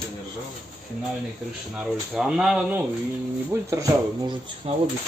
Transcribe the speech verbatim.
Финальные крыши на роликах. Она, ну, не будет ржавой, может технологии